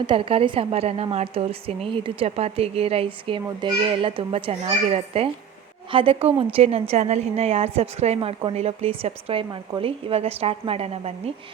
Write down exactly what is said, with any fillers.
ತರಕಾರಿ ಸಾಂಬಾರನ್ನು ಮಾಡಿ ತೋರಿಸ್ತೀನಿ. ಇದು ಚಪಾತಿಗೆ, ರೈಸ್ಗೆ, ಮುದ್ದೆಗೆ ಎಲ್ಲ ತುಂಬ ಚೆನ್ನಾಗಿರುತ್ತೆ. ಅದಕ್ಕೂ ಮುಂಚೆ ನನ್ನ ಚಾನಲ್ ಇನ್ನೂ ಯಾರು ಸಬ್ಸ್ಕ್ರೈಬ್ ಮಾಡ್ಕೊಂಡಿಲ್ಲೋ ಪ್ಲೀಸ್ ಸಬ್ಸ್ಕ್ರೈಬ್ ಮಾಡ್ಕೊಳ್ಳಿ. ಇವಾಗ ಸ್ಟಾರ್ಟ್ ಮಾಡೋಣ ಬನ್ನಿ.